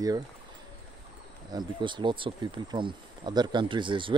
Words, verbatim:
here, and because lots of people from other countries as well.